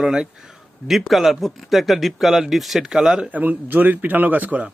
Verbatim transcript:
অনেক deep colour, প্রত্যেকটা deep colour, deep shade colour এবং জরির পিঠানো কাজ করা।